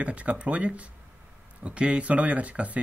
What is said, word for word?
katika project. Okay, so ndakuja katika